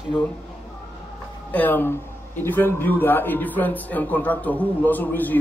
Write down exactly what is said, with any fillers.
you know, um, a different builder, a different um, contractor who will also raise you